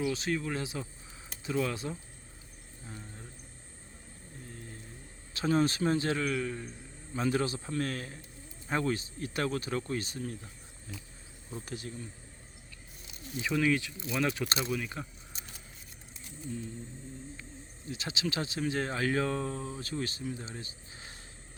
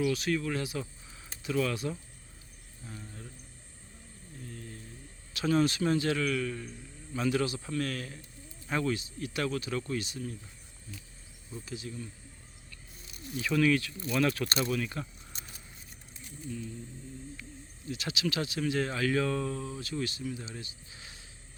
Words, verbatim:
수입을 해서 들어와서 천연 수면제를 만들어서 판매하고 있, 있다고 들었고 있습니다. 그렇게 지금 이 효능이 워낙 좋다 보니까 음, 차츰차츰 이제 알려지고 있습니다. 그래서